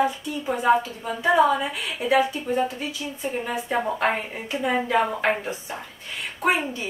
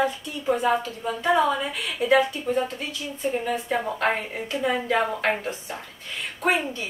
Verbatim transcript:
dal tipo esatto di pantalone e dal tipo esatto di jeans che noi, stiamo a, che noi andiamo a indossare. Quindi